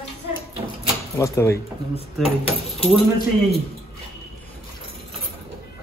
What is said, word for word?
नमस्ते भाई। नमस्ते भाई। स्कूल में से यही